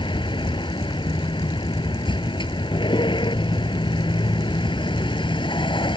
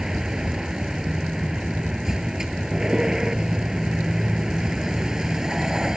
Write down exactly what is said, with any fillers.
(no speech)